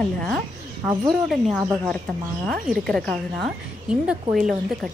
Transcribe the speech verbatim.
அவரோட ஞாபகார்த்தமாக இருக்கிறதுக்காக தான் இந்த கோயிலை வந்து கட்டி